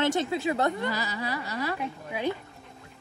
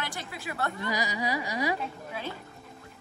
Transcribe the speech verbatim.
Want to take a picture of both of them? Uh-huh, uh-huh. Okay, ready?